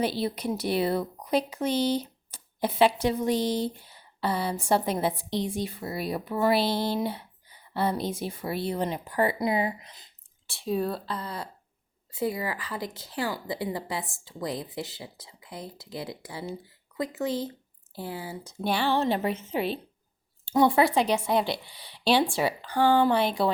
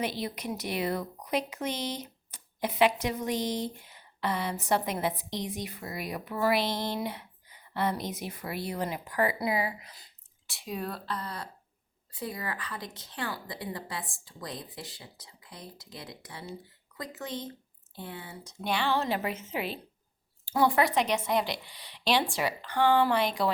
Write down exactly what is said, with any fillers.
that you can do quickly, effectively, um, something that's easy for your brain, um, easy for you and a partner to uh, figure out how to count in the best way, efficient, okay, to get it done quickly. And now number three. Well, first I guess I have to answer it. How am I going